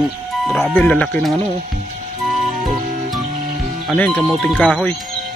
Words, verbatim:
Grabe, lalaki ng ano. Oh. Ano yun, kamuting kahoy.